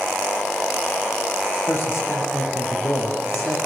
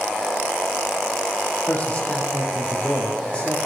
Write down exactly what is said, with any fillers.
First step into the door.